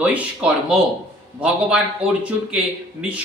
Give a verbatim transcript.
নৈষ্কর্ম ভগবান অর্জুনকে